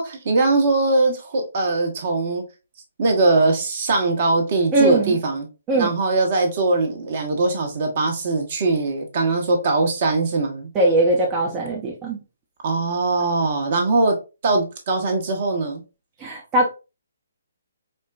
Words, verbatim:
你刚刚说或呃，从那个上高地住的地嗯，方，然嗯。后要再坐两个多小时的巴士去刚刚说高山是吗？对，有一个叫高山的地方。哦，然后到高山之后呢？它